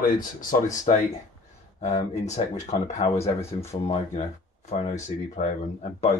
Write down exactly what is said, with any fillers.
solid, solid state um, Intec, which kind of powers everything from my, you know, phone O C D player and, and both.